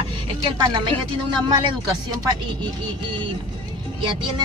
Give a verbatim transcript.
Es que el panameño tiene una mala educación y, y, y, y, y atiende